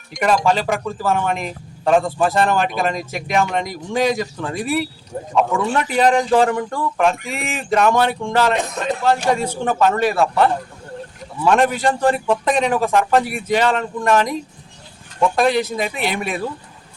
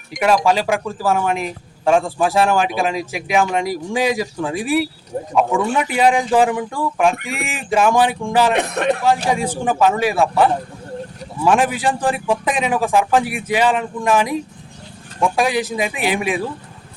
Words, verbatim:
ఇక్కడ పల్లె ప్రకృతి వనం అని, తర్వాత శ్మశాన వాటికలని, చెక్ డ్యాములని ఉన్నాయే చెప్తున్నారు. ఇది అప్పుడున్న టీఆర్ఎస్ గవర్నమెంట్ ప్రతి గ్రామానికి ఉండాలని ప్రతిపాదిక తీసుకున్న పనులే తప్ప మన విజన్తో కొత్తగా నేను ఒక సర్పంచ్కి చేయాలనుకున్నా అని కొత్తగా చేసింది అయితే ఏమీ లేదు.